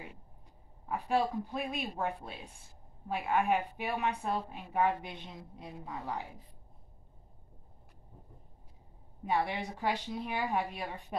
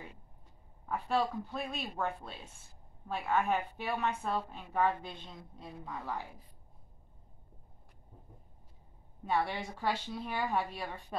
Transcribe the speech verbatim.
I felt completely worthless, like I had failed myself and God's vision in my life. Now, there's a question here. Have you ever felt